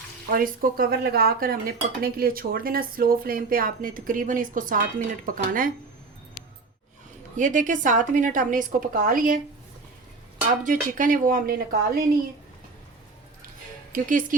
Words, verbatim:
और इसको कवर लगाकर हमने पकने के लिए छोड़ देना। स्लो फ्लेम पे आपने तकरीबन इसको सात मिनट पकाना है। ये देखिए सात मिनट हमने इसको पका लिया है। अब जो चिकन है वो हमने निकाल लेनी है, क्योंकि इसकी